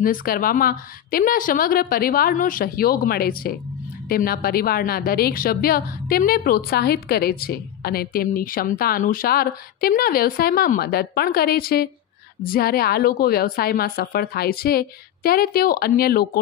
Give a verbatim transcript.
Business કરવામાં તેમના સમગ્ર પરિવારનો સહયોગ મળે છે. તેમના પરિવારના દરેક સભ્ય તેમને પ્રોત્સાહિત કરે છે અને તેમની ક્ષમતા અનુસાર તેમના વ્યવસાયમાં મદદ પણ કરે છે. જ્યારે આ લોકો વ્યવસાયમાં સફળ થાય છે ત્યારે તેઓ અન્ય લોકો